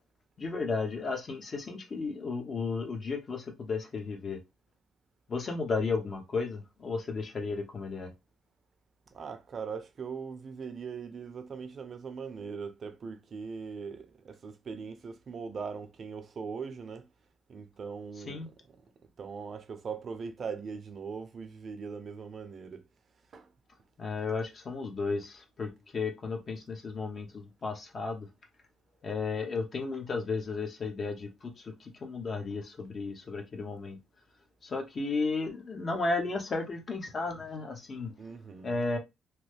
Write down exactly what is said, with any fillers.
De verdade, assim, você sente que o, o, o dia que você pudesse reviver, você mudaria alguma coisa? Ou você deixaria ele como ele é? Ah, cara, acho que eu viveria ele exatamente da mesma maneira, até porque essas experiências que moldaram quem eu sou hoje, né? Então, Sim, então acho que eu só aproveitaria de novo e viveria da mesma maneira. é, eu acho que somos dois, porque quando eu penso nesses momentos do passado, é, eu tenho muitas vezes essa ideia de, putz, o que que eu mudaria sobre, sobre aquele momento? Só que não é a linha certa de pensar, né? Assim, Uhum.